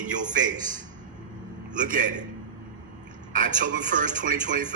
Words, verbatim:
in your face. Look at it. October first, twenty twenty-five.